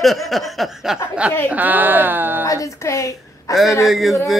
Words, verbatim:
I can't do it. I just can't. I that said I could